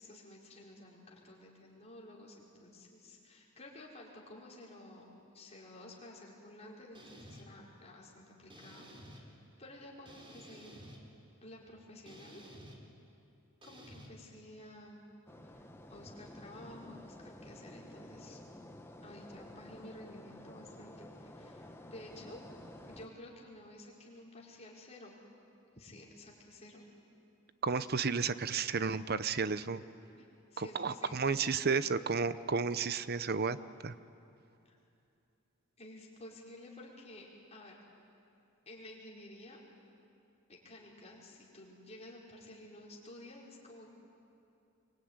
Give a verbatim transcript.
esos semestres nos dan un cartón de tecnólogos, entonces creo que me faltó como cero, cero dos para ser simulante, entonces era, era bastante aplicado. Pero ya cuando empecé la profesional, como que empecé a, a buscar trabajo, a buscar qué hacer, entonces ahí ya bajé mi rendimiento bastante. De hecho, yo creo que una vez saqué en un parcial cero, sí, saqué cero, ¿Cómo es posible sacar cero en un parcial? Eso, ¿cómo, cero, cómo- cómo cero. hiciste eso? ¿Cómo, cómo hiciste eso? What the- Es posible porque, a ver, en la ingeniería mecánica, si tú llegas a un parcial y no estudias, es como